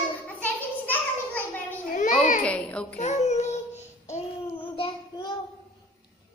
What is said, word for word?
Okay, okay.